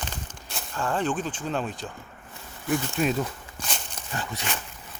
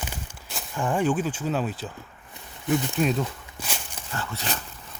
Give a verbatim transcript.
아, 여기도 죽은 나무 있죠. 여기 밑둥에도. 자, 보세요.